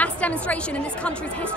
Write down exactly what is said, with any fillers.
mass demonstration in this country's history.